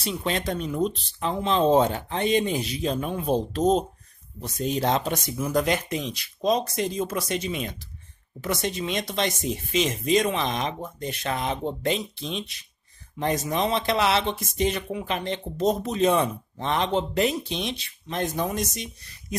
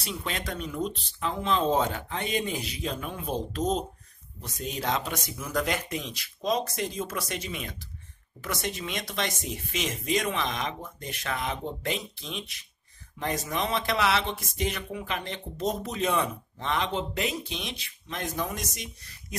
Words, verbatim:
cinquenta minutos a uma hora a energia não voltou, você irá para a segunda vertente. Qual que seria o procedimento? O procedimento vai ser ferver uma água, deixar a água bem quente, mas não aquela água que esteja com o caneco borbulhando. Uma água bem quente, mas não nesse